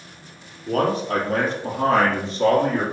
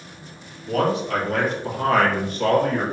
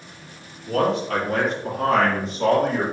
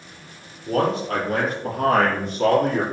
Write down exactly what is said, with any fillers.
Once I glanced behind and saw the